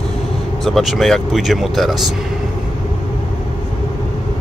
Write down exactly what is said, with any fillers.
Zobaczymy, jak pójdzie mu teraz.